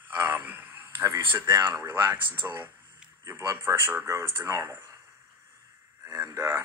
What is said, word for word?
um, have you sit down and relax until your blood pressure goes to normal. And uh,